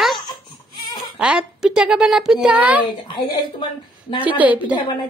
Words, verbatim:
At pita ka ba na pita? Ay, ay, tuman. Sito eh, pita.